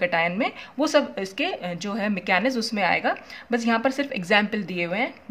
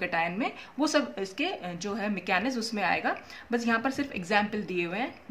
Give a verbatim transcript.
Cation में, वो सब इसके जो है मैकेनिज्म उसमें आएगा। बस यहाँ पर सिर्फ एग्जाम्पल दिए हुए हैं।